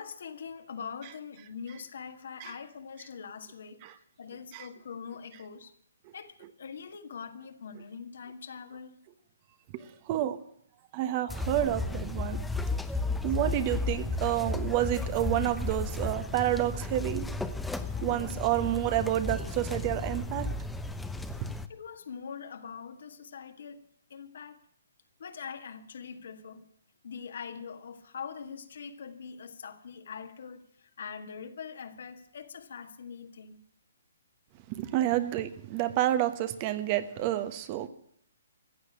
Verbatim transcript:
was thinking about the new sci-fi I finished last week. That is uh, Chrono Echoes. It really got me pondering time travel. Oh, I have heard of that one. What did you think? Uh, was it uh, one of those uh, paradox heavy ones or more about the societal impact? It was more about the societal impact, which I actually prefer. The idea of how the history could be a subtly altered and the ripple effects, it's a fascinating. I agree. The paradoxes can get uh, so